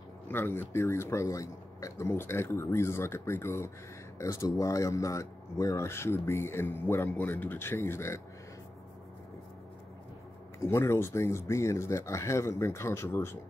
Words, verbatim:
not even a theory, it's probably like the most accurate reasons I could think of as to why I'm not where I should be and what I'm going to do to change that. One of those things being is that I haven't been controversial.